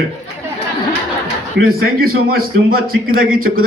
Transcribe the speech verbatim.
Please thank you so much. ತುಂಬಾ ಚಿಕ್ಕದಾಗಿ ಚಿಕ್ಕದಾಗಿ